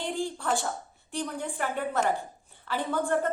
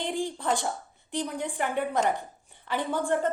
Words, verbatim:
मेरी भाषा ती म्हणजे स्टँडर्ड मराठी. आणि मग जर का